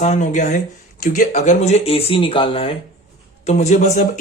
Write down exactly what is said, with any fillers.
आसान हो गया है, क्योंकि अगर मुझे एसी निकालना है तो मुझे बस अब